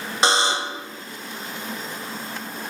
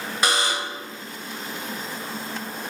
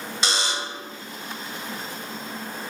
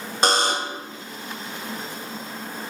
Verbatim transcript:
(no speech)